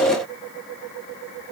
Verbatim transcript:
(no speech)